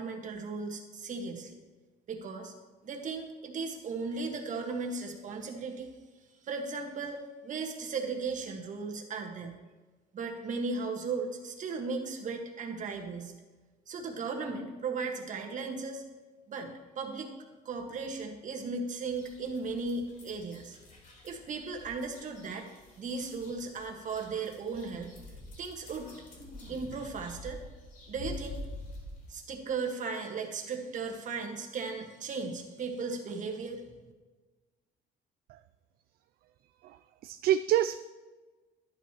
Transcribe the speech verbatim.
environmental rules seriously because they think it is only the government's responsibility. For example, waste segregation rules are there, but many households still mix wet and dry waste. So the government provides guidelines, but public cooperation is missing in many areas. If people understood that these rules are for their own health, things would improve faster. Do you think sticker fine like stricter fines can change people's behavior? Stricter